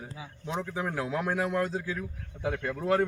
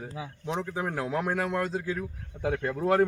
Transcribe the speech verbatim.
માનો કે તમે નવમા મહિનામાં વાવેતર કર્યું, અત્યારે ફેબ્રુઆરી